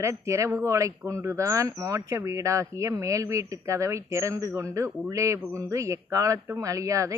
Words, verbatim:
திறவுகோலை கொண்டுதான் மோட்ச வீடாகிய மேல் வீட்டு கதவை திறந்து கொண்டு உள்ளே புகுந்து எக்காலத்தும் அழியாத